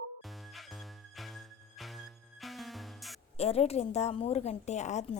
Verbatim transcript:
ಎರಡರಿಂದ ಮೂರು ಗಂಟೆ ಆದ